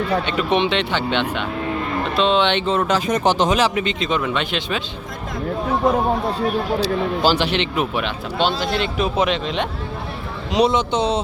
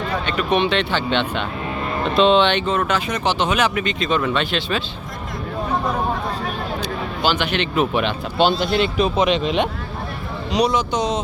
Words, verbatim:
একটু কমতেই থাকবে। আচ্ছা, তো এই গরুটা আসলে কত হলে আপনি বিক্রি করবেন ভাই শেষমেশ? পঞ্চাশের একটু উপরে। আচ্ছা, পঞ্চাশের একটু উপরে হলে মূলত